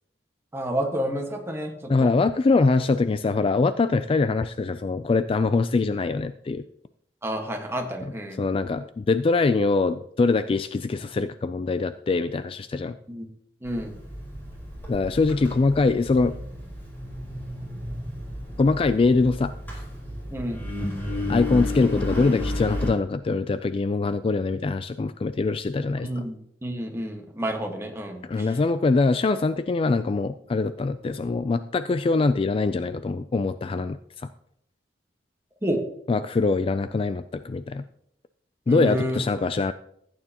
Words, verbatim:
ああ、ワークフロー難かったね、ちょだから、っと。ワークフローの話したときにさ、ほら、終わった後にふたりで話してたじゃん、その、これってあんま本質的じゃないよねっていう。ああ、はいはい、あったね。その、なんか、デッドラインをどれだけ意識づけさせるかが問題であって、みたいな話をしたじゃん。だかうん。うん。ら、正直、細かい、その、細かいメールのさ、うん。アイコンをつけることがどれだけ必要なことなのかって言われると、やっぱり疑問が残るよね、みたいな話とかも含めていろいろしてたじゃないですか。うん。うん。うん。前の方でね。うん。うん、それもこれ、だから、シャオンさん的にはなんかもう、あれだったんだって、その、全く表なんていらないんじゃないかと思った派なんだってさ。ほう。ワークフローいらなくない全くみたいな。どういうアウトプットしたのかは知らない。